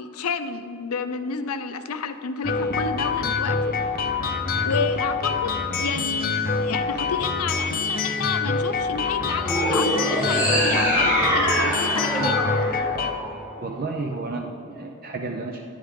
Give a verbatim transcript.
شامل بالنسبه للاسلحه اللي بتمتلكها كل دوله دلوقتي. واعتقد يعني احنا خطيئتنا على اساسا ان احنا ما نشوفش نهايه العالم المتعصب. والله هو انا الحاجه اللي انا